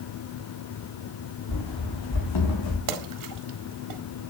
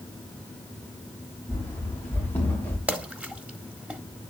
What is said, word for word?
(no speech)